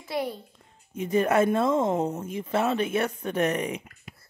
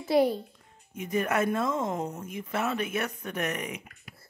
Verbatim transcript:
Day. You did. I know. You found it yesterday.